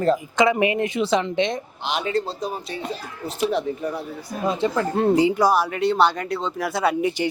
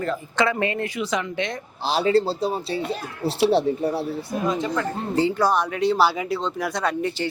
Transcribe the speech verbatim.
ఇక్కడ main issues అంటే already మొత్తం వస్తుంది దీంట్లో చెప్పండి. దీంట్లో ఆల్రెడీ మాగంటి గోపీనాథ్ సార్ అన్ని